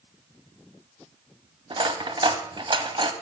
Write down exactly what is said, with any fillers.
(no speech)